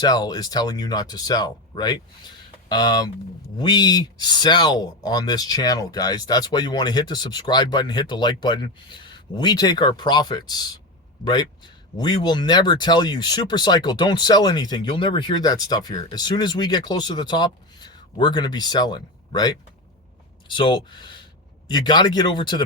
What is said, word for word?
sell is telling you not to sell, right? Um, we sell on this channel, guys. That's why you want to hit the subscribe button, hit the like button. We take our profits, right? We will never tell you, super cycle, don't sell anything. You'll never hear that stuff here. As soon as we get close to the top, we're going to be selling, right? So you got to get over to the